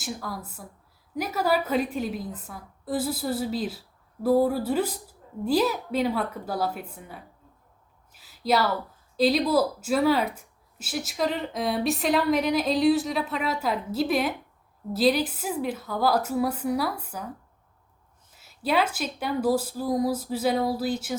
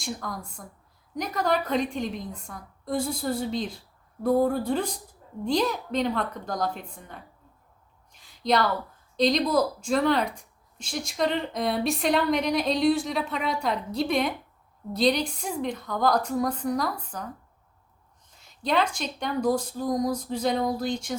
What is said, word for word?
için ansın. Ne kadar kaliteli bir insan, özü sözü bir, doğru dürüst diye benim hakkımda laf etsinler. Ya eli bu cömert, işte çıkarır bir selam verene elli yüz lira para atar gibi gereksiz bir hava atılmasındansa gerçekten dostluğumuz güzel olduğu için,